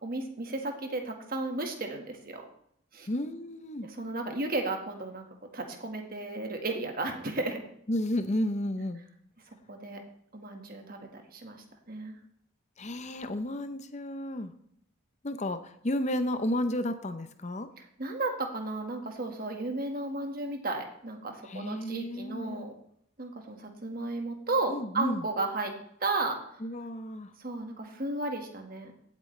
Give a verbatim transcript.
おみ店先でたくさん蒸してるんですよ。ふーで、ん。そのなんか湯気が今度なんかこう立ち込めてるエリアがあって、うんうんうんうんうん。で、そこでお饅頭食べたりしましたね。へえ、お饅頭。なんか有名なお饅頭だったんですか？なんだったかな、なんかそうそう、有名なお饅頭みたい。なんかそへこの地域え。の、なんかそのさつまいもうんとあうん。んこが入った、うわ。そう、なんかふんわりしたね